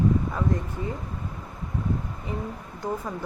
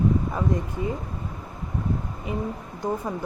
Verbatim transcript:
अब देखिए इन दो फंदों